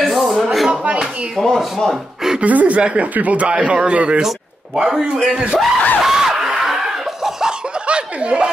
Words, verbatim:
No, no, no, I'm not fighting you. Come on, come on. This is exactly how people die in horror movies. Why were you in this?